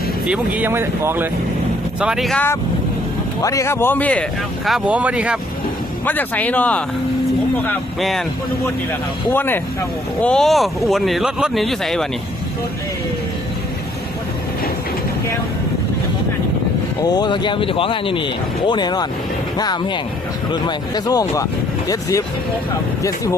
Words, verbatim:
สีเมื่อกี้ยังไม่ออกเลยสวัสดีครับสวัสดีครับผมพี่ครับผมสวัสดีครับมาจากไสเนาะผมครับแมนอุบลนี่แหละครับอุบลเนี่ยโอ้อุบลนี่รถรถนี่อยู่ไสบ้านี่รถเอแก้วโอ้ตะแก้วมีแต่ของงานอยู่นี่โอ้แน่นอนงามแห้งรถใหม่แค่ชั่วโมงก่อนเจ็ดสิบเจ็ดสิบหก